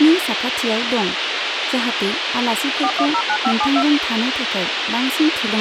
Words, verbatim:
पार्कनि साखाथियाव दं, जाहाते आलासिफोरखौ नोंथांजों थानो थाखाय बांसिन थुलुंगा